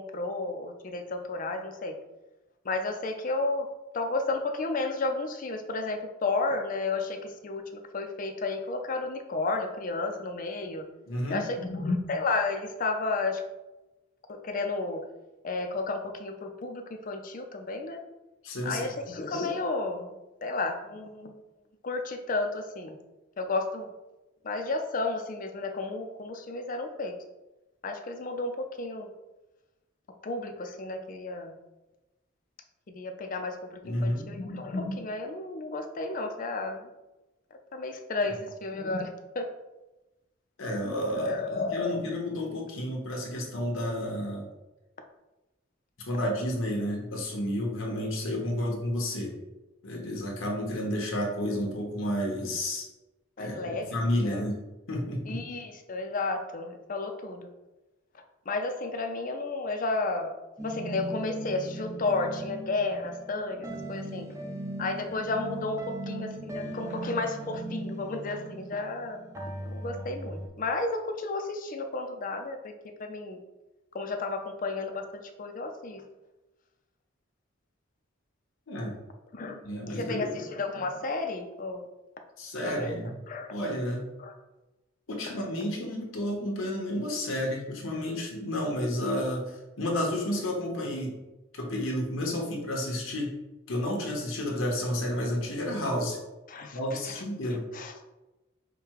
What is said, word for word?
comprou os direitos autorais, não sei. Mas eu sei que eu tô gostando um pouquinho menos de alguns filmes. Por exemplo, Thor, né? Eu achei que esse último que foi feito aí, colocaram unicórnio, criança no meio. Eu achei que, Uhum. sei lá, ele estava acho, querendo é, colocar um pouquinho pro público infantil também, né? Sim, Aí sim. achei que ficou meio, sei lá, não curti tanto assim. Eu gosto mais de ação, assim mesmo, né? Como, como os filmes eram feitos. Acho que eles mudou um pouquinho o público, assim, né? Queria, queria pegar mais público infantil e Uhum. mudou um pouquinho. Aí eu não, não gostei, não. Falei, ah, tá meio estranho esse filme agora. É, a- queira ou não queira, mudou um pouquinho para essa questão da. Quando a Disney, né, assumiu, realmente isso aí eu concordo com você. Eles acabam querendo deixar a coisa um pouco mais Mais é, leve, assim, família, né? né? Isso, exato. Falou tudo. Mas assim, pra mim eu não. Eu já. Tipo assim, que nem eu comecei a assistir o Thor, tinha guerra, sangue, essas coisas assim. Aí depois já mudou um pouquinho, assim, já ficou um pouquinho mais fofinho, vamos dizer assim. Já não gostei muito. Mas eu continuo assistindo quando dá, né? Porque pra mim, como eu já tava acompanhando bastante coisa, eu assisto. É, E você tem realmente. assistido alguma série? Ou Série, olha, ultimamente eu não estou acompanhando nenhuma série. Ultimamente, não, mas ah, uma das últimas que eu acompanhei, que eu peguei do começo ao fim para assistir, que eu não tinha assistido, apesar de ser uma série mais antiga, era House. House eu assisti inteiro.